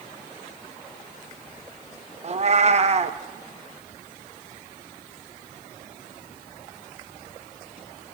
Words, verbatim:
(no speech)